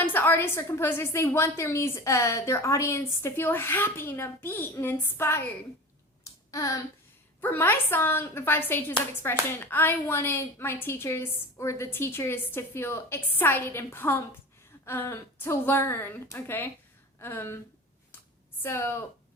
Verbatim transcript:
Sometimes the artists or composers, they want their music, uh, their audience to feel happy and upbeat and inspired. Um, for my song, The Five Stages of Expression, I wanted my teachers or the teachers to feel excited and pumped um, to learn, okay? Um, so